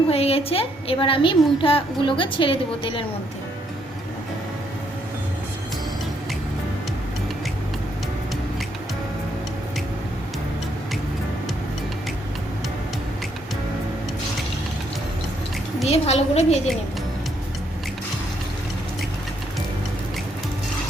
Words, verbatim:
হয়ে গেছে। এবার আমি মুইঠাগুলোকে ছেড়ে দেবো তেলের মধ্যে। দিয়ে ভালো করে ভেজে নেব।